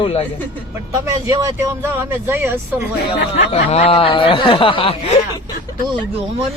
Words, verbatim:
એવું લાગે પણ તમે જેવા તેવા જાઓ અમે જઈ અસલ હોય તું